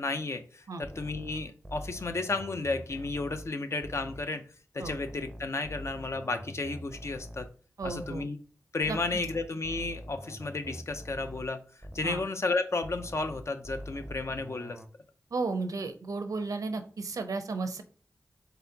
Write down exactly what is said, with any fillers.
नाहीये, हां. तर तुम्ही ऑफिसमध्ये सांगून द्या, की मी एवढंच लिमिटेड काम करेन, त्याच्या हो. व्यतिरिक्त नाही करणार. मला बाकीच्याही गोष्टी असतात. हो, असं हो. तुम्ही प्रेमाने नक्कीच. एकदा तुम्ही ऑफिसमध्ये डिस्कस करा, बोला. हां. जेणेकरून सगळे प्रॉब्लेम सॉल्व्ह होतात, जर तुम्ही प्रेमाने बोललात तर. हो, म्हणजे गोड बोलल्याने नक्कीच सगळ्या समस्या